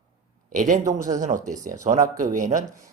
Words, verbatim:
에덴 동산은 어땠어요? 전학교 외에는